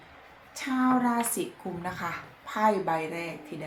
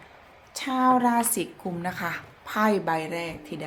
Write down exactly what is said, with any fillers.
ชาวราศีกุมนะคะไพ่ใบแรกที่